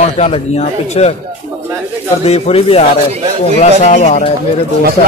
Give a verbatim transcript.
लगियां पीछे प्रदीप भी आ रहे, भोंगला साहब आ रहे, मेरे दोस्त